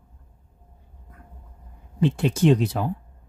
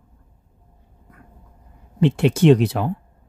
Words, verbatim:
밑에 기역이죠.